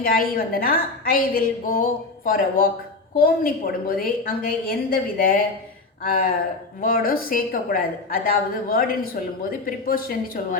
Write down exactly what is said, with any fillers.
I Vandana I will go for a walk. ஹோம்னி போடும்போது அங்கே எந்த வித வேர்டும் சேர்க்கக்கூடாது. அதாவது வேர்டுன்னு சொல்லும்போது ப்ரிப்போசிஷன் சொல்லுவோம்